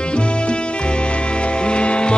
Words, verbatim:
(no speech)